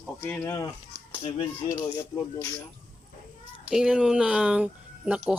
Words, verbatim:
Okay na. seven zero i-upload mo yan. Tingnan mo na ang nakuha.